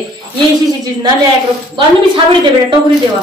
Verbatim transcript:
ये इसी चीज ना ले आया करो। बाद में भी छाबड़ी दे बेटा, टोकरी देवा।